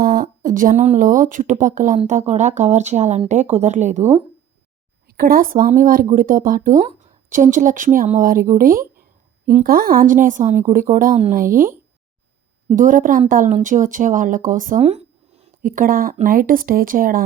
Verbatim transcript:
జనంలో చుట్టుపక్కలంతా కూడా కవర్ చేయాలంటే కుదరలేదు. ఇక్కడ స్వామివారి గుడితో పాటు చెంచులక్ష్మి అమ్మవారి గుడి, ఇంకా ఆంజనేయ స్వామి గుడి కూడా ఉన్నాయి. దూర ప్రాంతాల నుంచి వచ్చే వాళ్ళ కోసం ఇక్కడ నైట్ స్టే చేయడానికి